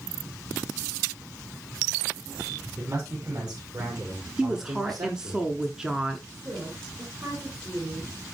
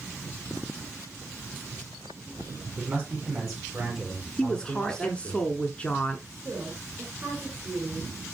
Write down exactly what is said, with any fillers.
Which must be commenced triangulating. He was heart and soul with John.